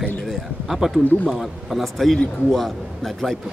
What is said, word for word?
kaendelea. Hapa Tunduma panastahili kuwa na dry